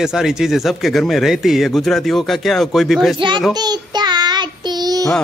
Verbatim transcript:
ये सारी चीजें सबके घर में रहती है। गुजरातियों का क्या कोई भी फेस्टिवल हो,